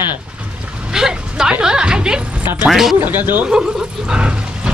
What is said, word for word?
Đổi nữa rồi ai tiếp? Tập cho xuống, tập cho xuống.